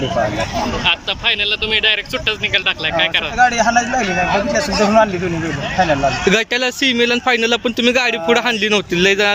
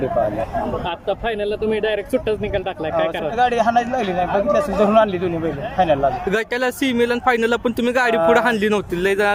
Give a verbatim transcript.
आता फायनलला तुम्ही डायरेक्ट सुट्टाच निकाल टाकलाय, काय करा? गाडी हाणायची लागली नाही, बघितलं धरून आणली दोन्ही बैल फायनलला. गटाला सीमेला फायनलला पण तुम्ही गाडी पुढे हाणली नव्हती, लय